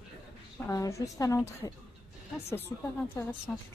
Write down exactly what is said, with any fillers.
euh, juste à l'entrée. Ah, c'est super intéressant.